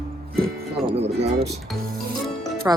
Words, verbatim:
I don't know what about it.